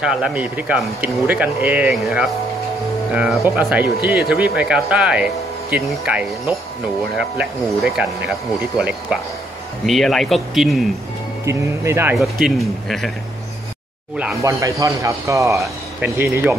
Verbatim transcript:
ชาติและมีพฤติกรรมกินงูด้วยกันเองนะครับพบอาศัยอยู่ที่ทวีปอเมริกาใต้กินไก่นกหนูนะครับและงูด้วยกันนะครับงูที่ตัวเล็กกว่ามีอะไรก็กินกินไม่ได้ก็กินงูหลามบอลไพทอนครับก็เป็นที่นิยม